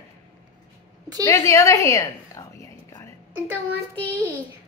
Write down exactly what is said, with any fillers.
There's the other hand. Oh, yeah, you got it. I don't want these.